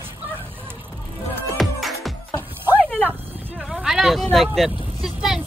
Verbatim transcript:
Oy, nila! Yes, like that. Suspense.